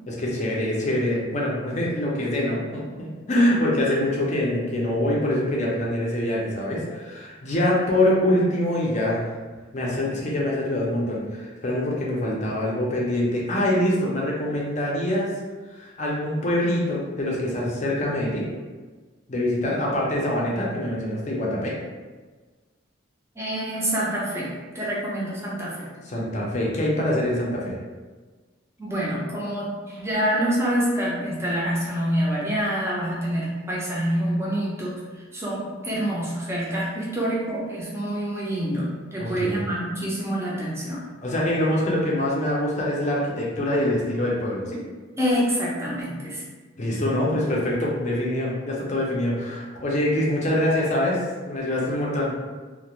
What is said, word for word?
Es que es chévere, es chévere. Bueno, lo que sé, ¿no? Porque hace mucho que, que no voy, por eso quería planear ese viaje, ¿sabes? Ya por último, y ya me hace, es que ya me has ayudado un montón. Espérame porque me faltaba algo pendiente. Ay, listo, ¿me recomendarías algún pueblito de los que están cerca de Medellín de visitar, aparte de Sabaneta, que me mencionaste, y Guatapé? En Santa Fe, te recomiendo Santa Fe. Santa Fe, ¿qué hay para hacer en Santa Fe? Bueno, como ya lo sabes, está, está la gastronomía variada, vas a tener paisajes muy bonitos, son hermosos, o sea, el casco histórico es muy, muy lindo, te Ok. puede llamar muchísimo la atención. O sea, que digamos que lo que más me va a gustar es la arquitectura y el estilo del pueblo, ¿sí? Exactamente, sí. Listo, no, pues perfecto, definido, ya está todo definido. Oye, Cris, muchas gracias, ¿sabes? Me ayudaste un montón.